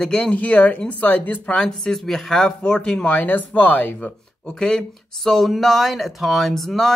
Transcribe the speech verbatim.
Again here inside this parenthesis we have fourteen minus five. Okay, so nine times nine